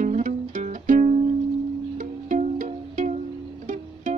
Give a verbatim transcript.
(no speech)